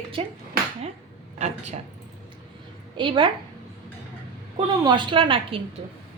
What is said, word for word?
দেখছেন? হ্যাঁ, আচ্ছা, এইবার কোনো মশলা না কিন্তু